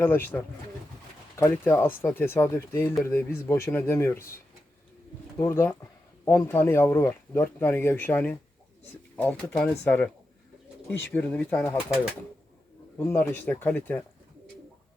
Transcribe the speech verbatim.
Arkadaşlar, kalite asla tesadüf değildir de biz boşuna demiyoruz. Burada on tane yavru var. dört tane gevşani, altı tane sarı. Hiçbirinde bir tane hata yok. Bunlar işte kalite.